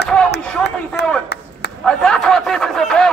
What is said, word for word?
That's what we should be doing. And that's what this is about.